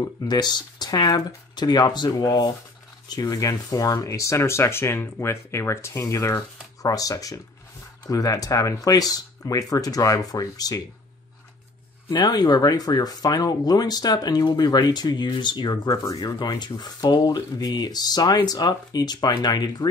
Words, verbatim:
this tab to the opposite wall to again form a center section with a rectangular cross section. Glue that tab in place, wait for it to dry before you proceed. Now you are ready for your final gluing step, and you will be ready to use your gripper. You're going to fold the sides up each by ninety degrees.